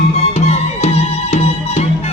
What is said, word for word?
(no speech)